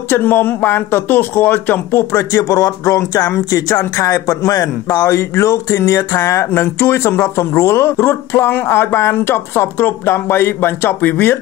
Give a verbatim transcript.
chân mom ban tờ tu school trong puប្រជាពលរដ្ឋរងចាំជាច្រើនខែពិតមែនដោយលោកធានាថានឹងជួយសម្របសម្រួលរត់ប្លង់ឲ្យបានចប់សពគ្រប់ដើម្បីបញ្ចប់វិវាទ